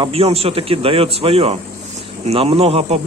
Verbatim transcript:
Объем все-таки дает свое. Намного побольше.